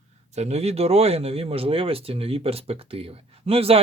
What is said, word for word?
Це нові дороги, нові можливості, нові перспективи. Ну і взагалі